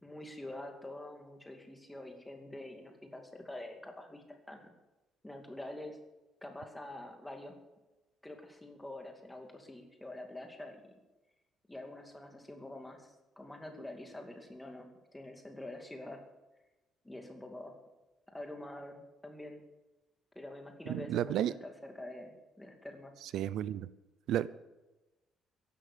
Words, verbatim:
muy ciudad todo, mucho edificio y gente y no estoy tan cerca de capaz vistas tan naturales, capaz a varios, creo que a cinco horas en auto sí, llego a la playa y, y algunas zonas así un poco más, con más naturaleza, pero si no, no, estoy en el centro de la ciudad y es un poco abrumador también, pero me imagino que debe ser La muy lindo playa, estar cerca de, de las termas. sí, es muy lindo. La,